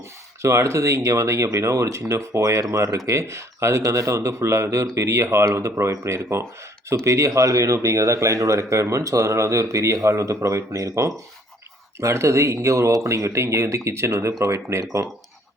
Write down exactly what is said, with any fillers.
So அடுத்தது இங்கே வந்தீங்க அப்படின்னா ஒரு சின்ன ஃபோயர் மாதிரி இருக்குது. அதுக்கு வந்துட்டு வந்து ஃபுல்லாக வந்து ஒரு பெரிய ஹால் வந்து ப்ரொவைட் பண்ணியிருக்கோம். ஸோ பெரிய ஹால் வேணும் அப்படிங்கிறதா கிளைண்ட்டோட ரெக்குயர்மெண்ட். ஸோ அதனால் வந்து ஒரு பெரிய ஹால் வந்து ப்ரொவைட் பண்ணியிருக்கோம். அடுத்தது இங்கே ஒரு ஓப்பனிங் விட்டு இங்கே வந்து கிச்சன் வந்து ப்ரொவைட் பண்ணியிருக்கோம்.